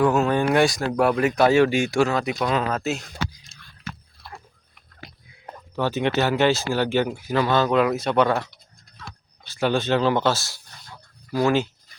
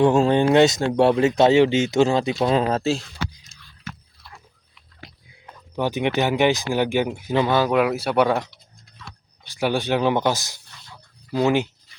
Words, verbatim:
So ngayon guys, nagbabalik tayo dito ng ating pangangati. Itong ating katihan guys, nilagyan, sinamahan ko lang isa para mas lalo silang namakas muni.